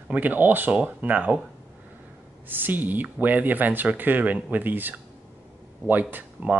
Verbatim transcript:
And we can also now see where the events are occurring with these white markers.